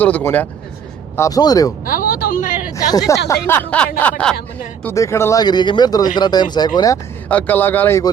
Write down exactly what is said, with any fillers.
दिखाने आप समझ रहे हो? हाँ वो तो मैं चलते चलते इंटरव्यू करना पड़ता है। तू देखने लग रही है कि मेरे दर्द इतना टाइम सह को ना कलाकार ही